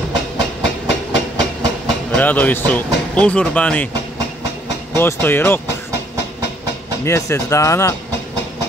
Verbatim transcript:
Radovi su užurbani, postoji rok mjesec dana